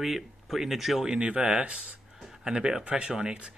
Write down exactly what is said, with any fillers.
We putting the drill in reverse and a bit of pressure on it,